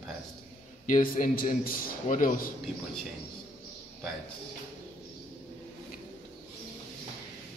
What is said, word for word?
Past. Yes, and and what else? People change, but